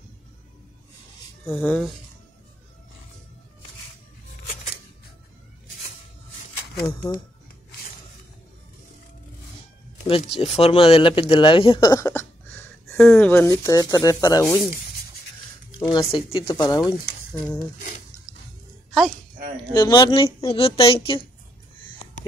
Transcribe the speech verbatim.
Uh-huh. Uh-huh. Forma de lápiz de labio. Bonito, es para, para uñas. Un aceitito para uñas. Uh-huh. Hi. Hi. Good morning. Good, thank you.